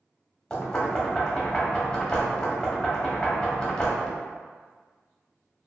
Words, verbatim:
(no speech)